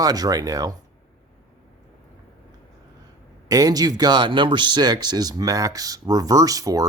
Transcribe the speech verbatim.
garage right now. And you've got number six is max reverse force.